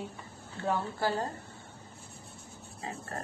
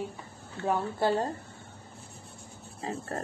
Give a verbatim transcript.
brown color and color.